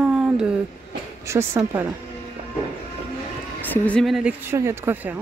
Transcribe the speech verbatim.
de choses sympas là. Si vous aimez la lecture, il y a de quoi faire.